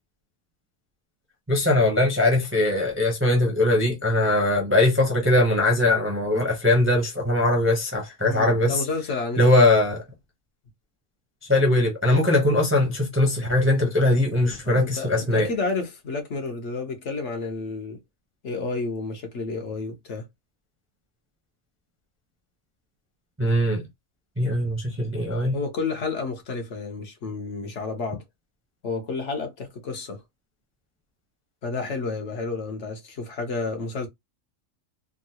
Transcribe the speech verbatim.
بص انا والله مش عارف ايه إيه الاسماء اللي انت بتقولها دي. انا بقالي فتره كده منعزل عن موضوع الافلام ده، بشوف افلام عربي بس او حاجات مم. عربي ده بس. مسلسل على اللي هو نتفليكس. شقلب وقلب. انا ممكن اكون اصلا شفت نص الحاجات اللي انت بتقولها دي ومش مركز انت في انت اكيد الاسماء. عارف بلاك ميرور ده اللي هو بيتكلم عن ال إيه آي ومشاكل ال إيه آي وبتاع. امم ايه اي مشاكل الاي اي؟ هو كل حلقة مختلفة، يعني مش مش على بعض. هو كل حلقة بتحكي قصة. فده حلو، هيبقى حلو لو انت عايز تشوف حاجة مسلسل.